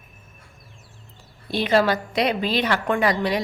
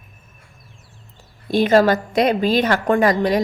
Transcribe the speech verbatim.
ಈಗ ಮತ್ತೆ ಬೀಡ್ ಹಾಕ್ಕೊಂಡಾದ್ಮೇಲೆ